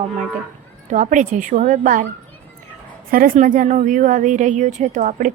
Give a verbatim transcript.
માટે. તો આપણે જઈશું હવે બહાર. સરસ મજાનો વ્યૂ આવી રહ્યો છે, તો આપણે